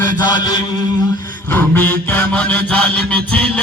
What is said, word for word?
জালিম তুমি কেমন জালিম ছিলে